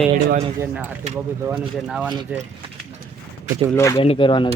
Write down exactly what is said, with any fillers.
એડવાનું છે ને હાથું પગું ધોવાનું છે, નાવાનું છે, પછી વ્લોગ એન્ડ કરવાનો છે.